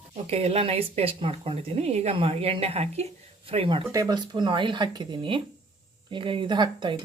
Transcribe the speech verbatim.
Okay, ಎಲ್ಲ nice paste ಮಾಡ್ಕೊಂಡಿದ್ದೀನಿ. ಈಗ ಮ ಎಣ್ಣೆ ಹಾಕಿ ಫ್ರೈ ಮಾಡಿ ಟೇಬಲ್ ಸ್ಪೂನ್ ಆಯಿಲ್ ಹಾಕಿದ್ದೀನಿ. ಈಗ ಇದು ಹಾಕ್ತಾಯಿದ್ದೀನಿ.